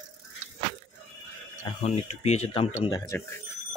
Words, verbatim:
এখন একটু পেঁয়াজের দাম টাম দেখা যাক।